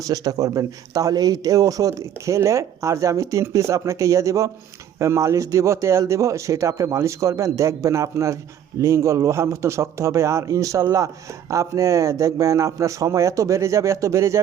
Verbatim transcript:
চেষ্টা করবেন। তাহলে এই ওষুধ খেলে আর যে আমি তিন পিস আপনাকে ইয়ে দিব, মালিশ দিব, তেল দিব, সেটা আপনি মালিশ করবেন, দেখবেন আপনার লিঙ্গ লোহার মতো শক্ত হবে। আর ইনশাল্লাহ আপনি দেখবেন আপনার সময় এত বেড়ে যাবে, এত বেড়ে যাবে